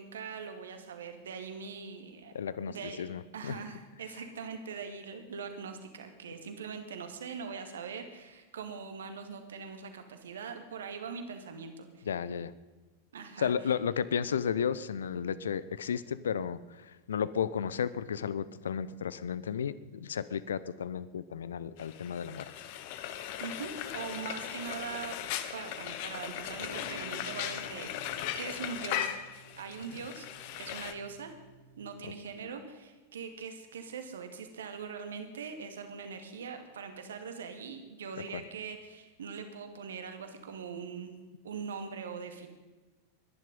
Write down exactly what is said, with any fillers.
nunca lo voy a saber. De ahí mi... El De agnosticismo. ahí, ajá, exactamente de ahí lo agnóstica, que simplemente no sé, no voy a saber. Como humanos no tenemos la capacidad. Por ahí va mi pensamiento. Ya, ya, ya. O sea, Ajá. lo, lo- lo que piensas de Dios en el hecho existe, pero no lo puedo conocer porque es algo totalmente trascendente a mí. Se aplica totalmente también al, al tema de la muerte. Ujú. O más que nada, para, para empezar el pensamiento hace, ¿qué es un dios? Hay un dios, es una diosa, no tiene Oh, género. ¿Qué, qué es, qué es eso? ¿Existe algo realmente? ¿Es alguna energía? Para empezar desde ahí, yo de diría acuerdo. que no le puedo poner algo así como un, un nombre o definirlo